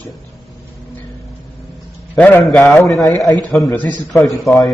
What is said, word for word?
Berengar in eight hundred, this is quoted by